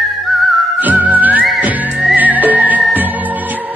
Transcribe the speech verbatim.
(no speech)